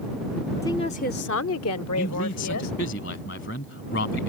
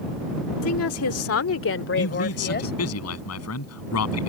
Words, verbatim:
Sing us his song again, brave Orpheus. You lead such a busy life, my friend, romping